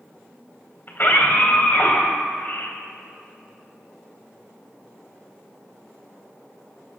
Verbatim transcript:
(no speech)